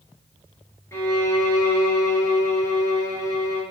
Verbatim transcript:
(no speech)